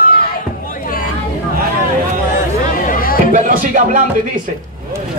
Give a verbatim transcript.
Pedro sigue hablando y dice: